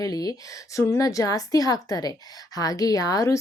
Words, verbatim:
ಹೇಳಿ ಸುಣ್ಣ ಜಾಸ್ತಿ ಹಾಕ್ತಾರೆ. ಹಾಗೆ ಯಾರು